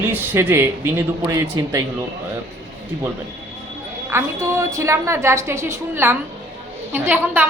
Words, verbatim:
Police সেজে দিনে দুপুরে ছিনতাই হলো, কি বলবেন? আমি তো ছিলাম না, জাস্ট এসে শুনলাম, কিন্তু এখন তো